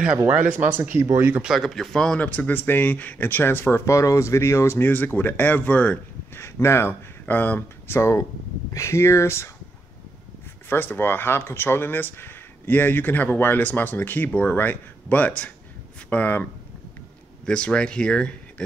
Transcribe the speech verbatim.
Have a wireless mouse and keyboard. You can plug up your phone up to this thing and transfer photos, videos, music, whatever. Now, um, so here's, first of all, how I'm controlling this. Yeah, you can have a wireless mouse and a keyboard, right? But um, this right here